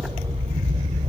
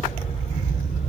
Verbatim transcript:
(no speech)